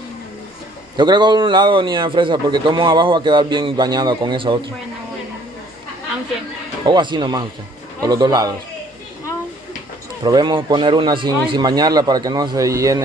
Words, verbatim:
Yo creo que por un lado ni a fresa, porque tomo abajo va a quedar bien bañado con esa otra. Bueno, bueno. Aunque... O así nomás usted, por los dos lados. Probemos poner una sin, sin bañarla para que no se llene.